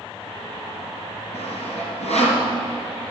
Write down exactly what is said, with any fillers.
(no speech)